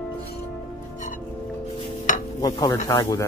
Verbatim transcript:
What color tag would that